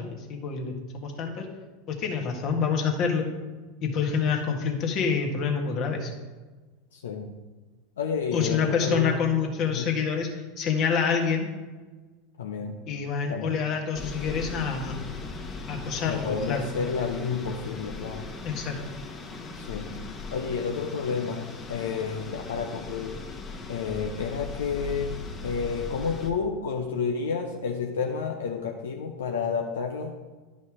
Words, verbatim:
Si pues somos tantos, pues tienes razón, vamos a hacerlo. Y puede generar conflictos y problemas muy graves. Sí. Oye, o si una persona con muchos seguidores señala a alguien también, y va en oleada a todos sus seguidores a, a acosarlo. O claro. Hacer algo imposible, claro. Exacto. Sí. Oye, y el otro problema, eh, ya para concluir, eh, era que eh, ¿cómo tú construirías el sistema educativo para adaptarlo